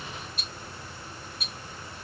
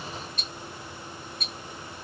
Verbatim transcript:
(no speech)